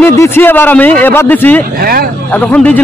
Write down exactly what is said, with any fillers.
দিছি এবার আমি এবার দিছি এতক্ষণ দিছি